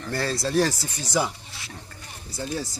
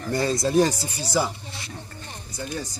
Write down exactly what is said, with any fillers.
Mais ils allaient insuffisants. Ils allaient insuffisants.